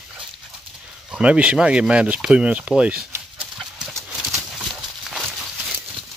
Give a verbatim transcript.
Maybe she might get mad this Pooh Miss Place.